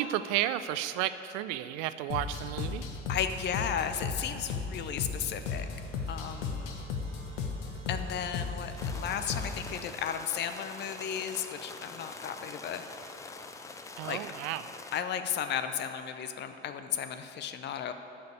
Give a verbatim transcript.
you prepare for Shrek trivia? You have to watch the movie? I guess. It seems really specific. Um, and then what? The last time I think they did Adam Sandler movies, which I'm not that big of a like. Oh, wow. I like some Adam Sandler movies, but I'm, I wouldn't say I'm an aficionado.